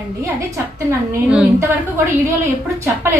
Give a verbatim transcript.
అండి అదే చెప్తున్నాను నేను ఇంతవరకు కూడా వీడియోలో ఎప్పుడు చెప్పలేదు